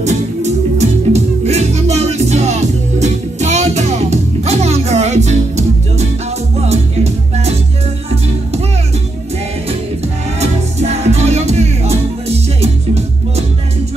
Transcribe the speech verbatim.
He's the barrister. Order. Come on, girls. Took a walk in past your house. When? Late last night. How you mean? All the shapes were pulled and